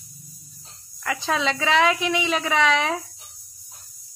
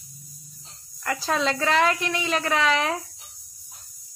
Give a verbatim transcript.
अच्छा लग रहा है कि नहीं लग रहा है?